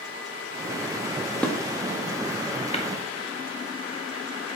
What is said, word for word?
(no speech)